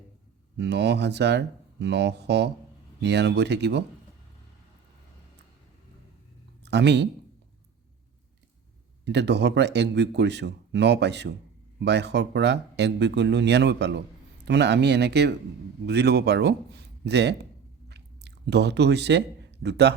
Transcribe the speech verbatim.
ন হাজাৰ নশ নিৰানব্বৈ থাকিব। আমি এতিয়া দহৰ পৰা এক বিয়োগ কৰিছোঁ, ন পাইছোঁ, বা এশৰ পৰা এক বিয়োগ কৰিলোঁ, নিৰানব্বৈ পালোঁ। তাৰমানে আমি এনেকৈ বুজি ল'ব পাৰোঁ যে দহটো হৈছে দুটা